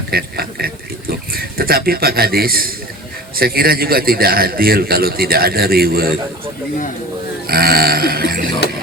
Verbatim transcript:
paket-paket itu. Tetapi Pak Kadis, saya kira juga tidak adil kalau tidak ada reward. Ah,